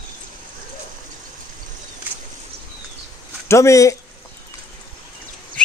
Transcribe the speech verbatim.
Tommy!